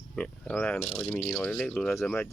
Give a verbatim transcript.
เนี่ยข้างล่างนะเขาจะมีหน่อเล็กๆดูเราสามารถ